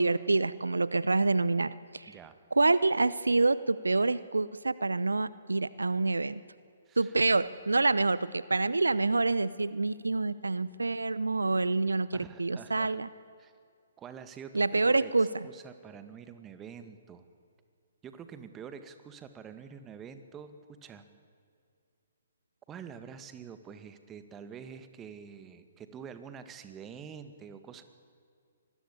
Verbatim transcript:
divertidas, como lo querrás denominar. Ya. ¿Cuál ha sido tu peor excusa para no ir a un evento? Tu peor, no la mejor, porque para mí la mejor es decir, mis hijos están enfermos o el niño no quiere que yo salga. ¿Cuál ha sido tu la peor, peor excusa? excusa para no ir a un evento? Yo creo que mi peor excusa para no ir a un evento, pucha, ¿cuál habrá sido? Pues este, tal vez es que, que tuve algún accidente o cosa.